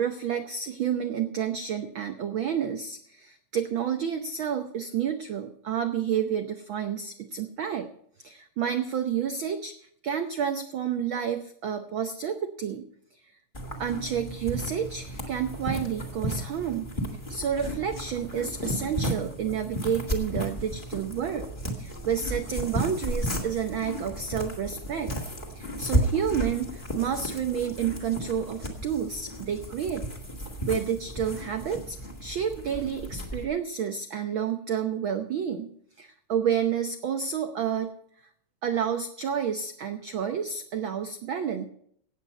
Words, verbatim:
reflects human intention and awareness. Technology itself is neutral, our behavior defines its impact. Mindful usage can transform life uh, positivity. Unchecked usage can quietly cause harm. So, reflection is essential in navigating the digital world, where setting boundaries is an act of self respect. So, humans must remain in control of tools they create, where digital habits shape daily experiences and long term well being. Awareness also uh, allows choice, and choice allows balance.